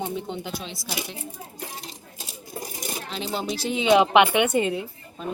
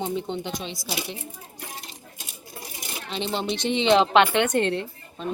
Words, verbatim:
Mummy कोणता choice करते. आणि मम्मीचे ही पातळच हेर आहे.